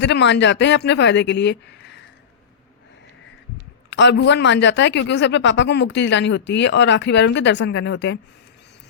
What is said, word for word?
सिर्फ मान जाते हैं अपने फायदे के लिए, और भुवन मान जाता है क्योंकि उसे अपने पापा को मुक्ति दिलानी होती है और आखिरी बार उनके दर्शन करने होते हैं।